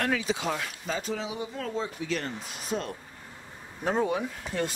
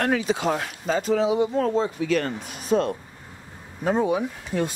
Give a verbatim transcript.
underneath the car. That's when a little bit more work begins. So, number one, you'll